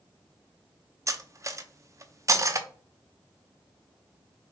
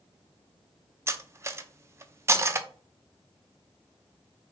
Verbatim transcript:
(no speech)